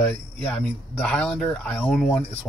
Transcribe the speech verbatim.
Uh, yeah, I mean, the Highlander, I own one. It's